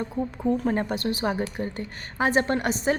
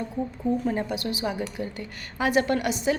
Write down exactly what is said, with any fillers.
खूप खूप मनापासून स्वागत करते. आज आपण अस्सल